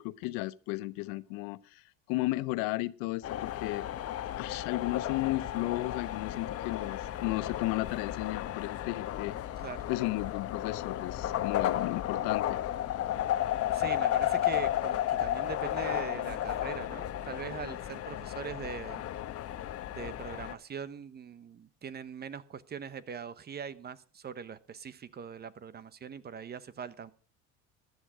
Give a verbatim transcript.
creo que ya después empiezan como, como a mejorar y todo esto porque ash, algunos son muy flojos, algunos siento que no, no se toman la tarea de enseñar, por eso te dije que Claro. pues un muy buen profesor es como muy importante. Sí, me parece que, que también depende de la carrera, ¿no? Tal vez al ser profesores de, de programación mm, tienen menos cuestiones de pedagogía y más sobre lo específico de la programación y por ahí hace falta